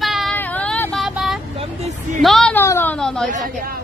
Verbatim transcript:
Bye. Oh, bye bye. No, no, no, no, no. It's okay.